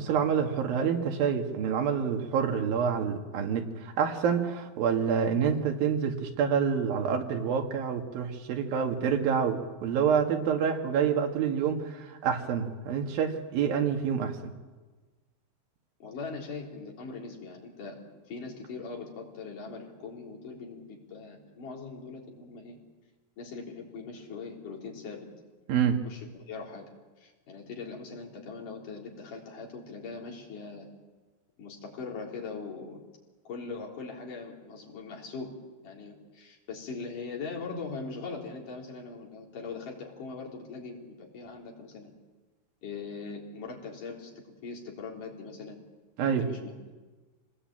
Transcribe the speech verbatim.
بس العمل الحر، هل انت شايف ان العمل الحر اللي هو على, على النت احسن، ولا ان انت تنزل تشتغل على ارض الواقع وتروح الشركة وترجع واللي هو هتفضل رايح وجاي بقى طول اليوم احسن؟ يعني انت شايف ايه انهي فيهم احسن؟ والله انا شايف ان الامر نسبي. يعني انت في ناس كتير اه بتفضل العمل الحكومي، ودول بن- بيبقى المعظم دولت اللي هم ايه، الناس اللي بيحبوا يمشوا ايه روتين ثابت، ما امم بيحبوش يغيروا حاجه. يعني تيجي لا مثلا انت كمان لو انت اللي دخلت حياتهم تلاقيها ماشيه مستقره كده، وكل كل حاجه مظبو- محسوبه يعني. بس اللي هي ده برضه هي مش غلط. يعني انت مثلا لو لو انت لو دخلت حكومه برضه بتلاقي بيبقى فيها عندك مثلا إيه، مرتب ثابت، استق- فيه استقرار مادي مثلا. انت ايوه. مش محتاج